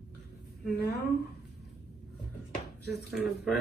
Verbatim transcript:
Now, just gonna brush